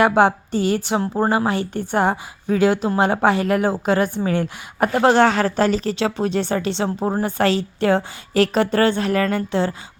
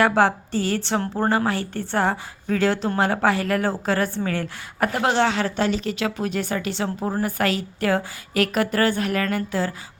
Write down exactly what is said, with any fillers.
या बाबतीत संपूर्ण माहितीचा व्हिडिओ तुम्हाला पाहायला लवकरच मिळेल. आता बघा, हरतालिकेच्या पूजेसाठी संपूर्ण साहित्य एकत्र झाल्यानंतर